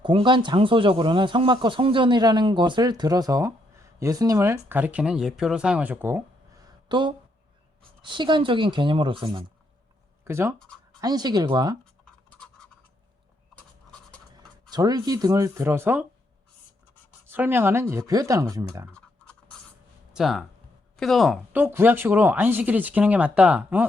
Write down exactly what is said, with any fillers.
공간 장소적으로는 성막과 성전이라는 것을 들어서 예수님을 가리키는 예표로 사용하셨고, 또 시간적인 개념으로서는 그죠? 안식일과 절기 등을 들어서 설명하는 예표였다는 것입니다. 자, 그래서 또 구약식으로 안식일이 지키는 게 맞다, 어?